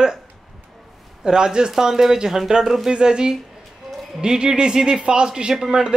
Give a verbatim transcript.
राजस्थान दे विच hundred rupees है जी। D T D C की fast shipment